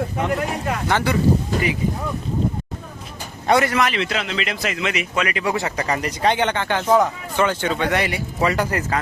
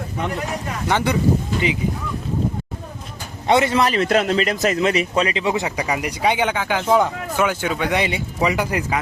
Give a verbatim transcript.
नांदूर ठीक आहे. ॲव्हरेज माल मित्रांनो मीडियम साईज मध्ये क्वालिटी बघू शकता कांद्याची. काय गेला काका? सोळा सोळाशे रुपये जाईल. क्वालिटी साईज कांदा